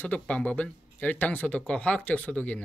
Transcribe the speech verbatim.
소득 방법은 혈당소득과 화학적 소득이 있는